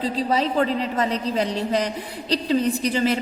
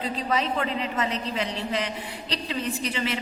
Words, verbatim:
क्योंकि y coordinate वाले की वैल्यू है, इट मीन्स कि जो मेरे